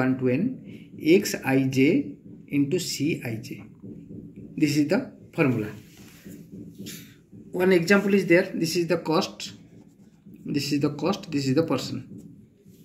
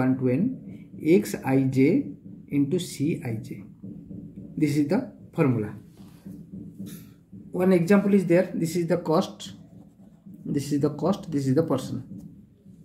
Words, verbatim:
one to n xij into cij. This is the formula. One example is there. This is the cost. This is the cost. This is the person.